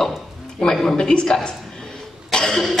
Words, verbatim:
You might remember these guys.